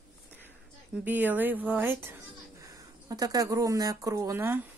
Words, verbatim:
Белый, white. Вот такая огромная крона.